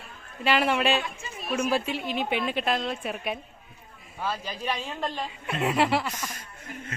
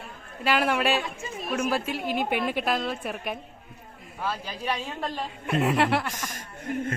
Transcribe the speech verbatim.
ഇതാണ് നമ്മുടെ കുടുംബത്തിൽ ഇനി പെണ്ണ് കിട്ടാനുള്ള ചെറുക്കൻ.